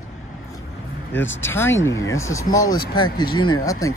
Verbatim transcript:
It's tiny. It's the smallest package unit I think